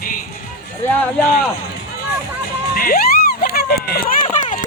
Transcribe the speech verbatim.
Arya, Arya.